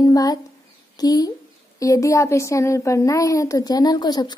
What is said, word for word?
बात कि यदि आप इस चैनल पर नए हैं तो चैनल को सब्सक्राइब